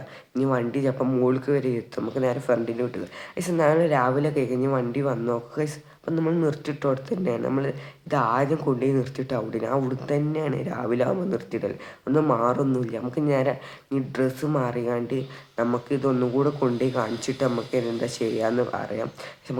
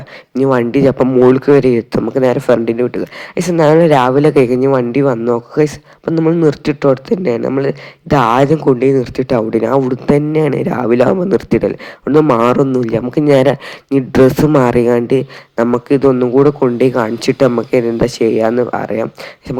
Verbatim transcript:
ഇനി വണ്ടി ചിലപ്പോൾ മുകളിൽ വരെ എത്തും. നമുക്ക് നേരെ ഫ്രണ്ടിൻ്റെ വീട്ടിൽ ഗൈസ് നാളെ രാവിലെ കഴിഞ്ഞ് വണ്ടി വന്നു നോക്കുക ഗൈസ്. അപ്പം നമ്മൾ നിർത്തിയിട്ട് അവിടെ തന്നെയാണ് നമ്മൾ ഇതാദ്യം കൊണ്ടുപോയി നിർത്തിയിട്ട് അവിടെ ഞാൻ അവിടെ തന്നെയാണ് രാവിലെ ആകുമ്പോൾ നിർത്തിയിട്ടല്ലേ ഒന്നും മാറൊന്നുമില്ല. നമുക്ക് നേരെ ഈ ഡ്രസ്സ് മാറിയാണ്ട് നമുക്ക് ഇതൊന്നും കൂടെ കൊണ്ടുപോയി കാണിച്ചിട്ട് നമുക്ക് എന്താ ചെയ്യാമെന്ന് പറയാം.